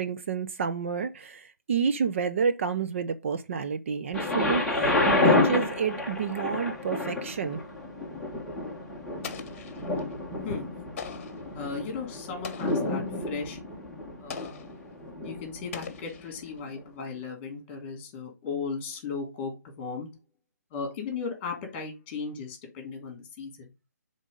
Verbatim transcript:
Drinks in summer, each weather comes with a personality, and food nudges it beyond perfection. Hmm. Uh, you know, summer has that fresh, uh, you can say that citrusy vibe, while uh, winter is uh, all slow cooked warmth. Uh, even your appetite changes depending on the season.